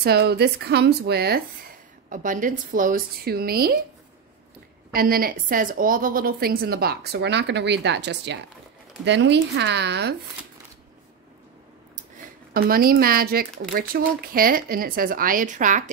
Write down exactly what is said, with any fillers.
So this comes with Abundance Flows to Me. And then it says all the little things in the box. So we're not going to read that just yet. Then we have a Money Magic Ritual Kit. And it says, I attract